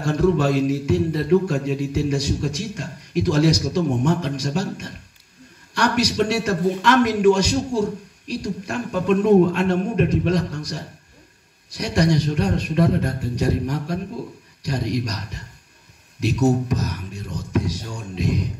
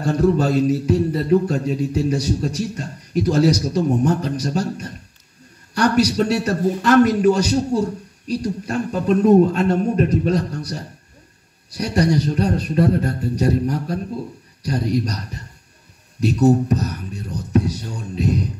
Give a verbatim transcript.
akan rubah ini tenda duka jadi tenda sukacita. Itu alias kata mau makan sebentar. Habis pendeta pun amin doa syukur. Itu tanpa perlu anak muda di belakang saya. Saya tanya saudara, saudara datang cari makan bu, cari ibadah. Di Kupang, di Roti Sonde,